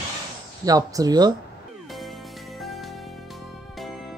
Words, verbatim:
yaptırıyor.